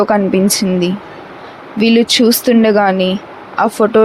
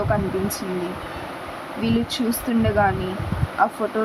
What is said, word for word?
కనిపించింది. వీళ్ళు చూస్తుండగానే ఆ ఫోటో